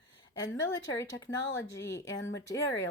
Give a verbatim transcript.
and military technology and material